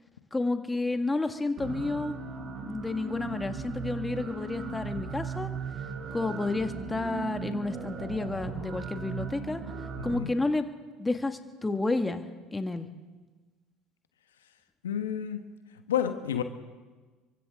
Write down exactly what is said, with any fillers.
como que no lo siento mío de ninguna manera. Siento que es un libro que podría estar en mi casa, como podría estar en una estantería de cualquier biblioteca, como que no le dejas tu huella en él. Mm, bueno, igual.